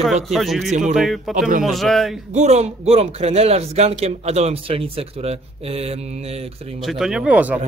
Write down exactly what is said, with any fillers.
pierwotnie funkcję muru obronnego. Górą, górą krenelarz z gankiem, a dołem strzelnice, które, yy, którymi można Czyli to nie było, było